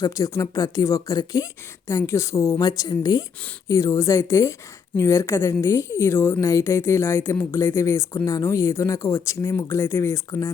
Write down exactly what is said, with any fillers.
Subscribe చేసుకున్న ప్రతి ఒక్కరికి థ్యాంక్ యూ సో మచ్ అండి. ఈరోజైతే న్యూ ఇయర్ కదండి, ఈరోజు నైట్ అయితే ఇలా అయితే ముగ్గులు అయితే వేసుకున్నాను. ఏదో నాకు వచ్చింది ముగ్గులు అయితే వేసుకున్నాను.